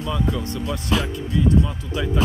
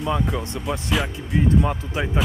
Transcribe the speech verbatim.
Manko, zobaczcie jaki beat ma tutaj tak.